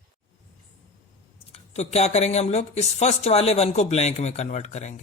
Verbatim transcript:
तो क्या करेंगे हम लोग, इस फर्स्ट वाले वन को ब्लैंक में कन्वर्ट करेंगे।